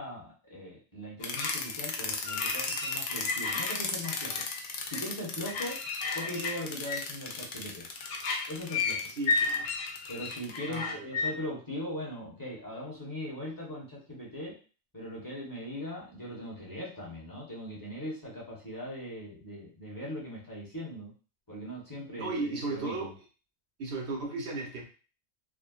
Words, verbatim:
eh, la inteligencia artificial, pero en este caso es más productivo. No te hace más flojo. Si quieres ser flojo, coge idea de lo que te va diciendo el ChatGPT. Eso es el flojo. Sí, claro. Pero si quieres eh, ser productivo, bueno, ok, hagamos un ida y vuelta con ChatGPT, pero lo que él me diga, yo lo tengo que leer también, ¿no? Tengo que tener esa capacidad de, de, de ver lo que me está diciendo, porque no siempre... No, y, y sobre todo, y sobre todo, Cristian, el tema